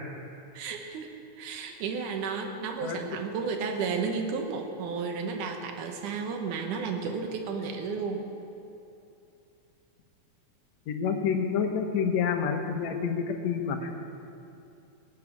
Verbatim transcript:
Nghĩa là nó nó mua sản phẩm của người ta về, nó nghiên cứu một hồi rồi nó đào tạo sao á mà nó làm chủ được cái công nghệ đó luôn. Thì nó chuyên nó nó chuyên gia mà, nó chuyên gia chuyên đi copy mà.